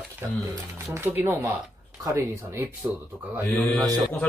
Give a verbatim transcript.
来たんで、その時のまあカレリンさんのエピソードとかがいろんな人